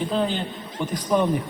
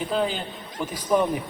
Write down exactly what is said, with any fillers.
Вітає отих славних